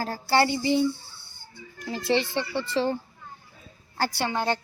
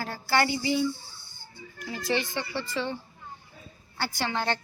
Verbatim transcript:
મારા કારીબેન તમે જોઈ શકો છો. આ છે અમારા